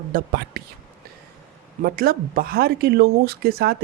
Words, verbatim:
the party, मतलब बाहर के लोगों के साथ